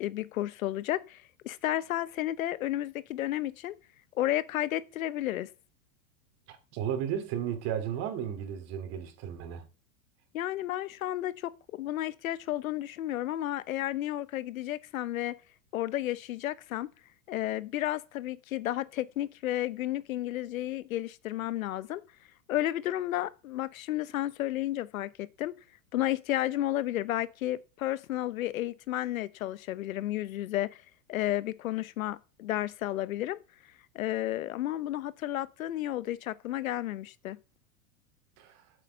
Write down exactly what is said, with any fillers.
bir kurs olacak. İstersen seni de önümüzdeki dönem için oraya kaydettirebiliriz. Olabilir. Senin ihtiyacın var mı İngilizceni geliştirmene? Yani ben şu anda çok buna ihtiyaç olduğunu düşünmüyorum ama eğer New York'a gideceksem ve orada yaşayacaksam e, biraz tabii ki daha teknik ve günlük İngilizceyi geliştirmem lazım. Öyle bir durumda bak şimdi sen söyleyince fark ettim. Buna ihtiyacım olabilir. Belki personal bir eğitmenle çalışabilirim. Yüz yüze e, bir konuşma dersi alabilirim. E, ama bunu hatırlattığın iyi oldu. Hiç aklıma gelmemişti.